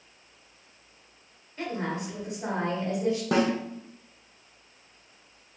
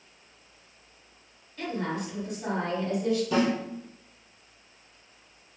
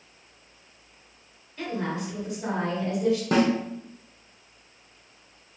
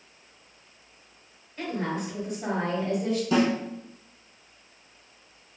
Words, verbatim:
At last, with a sigh, as if